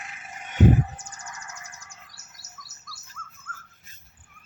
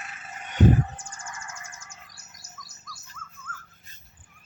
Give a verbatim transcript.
(no speech)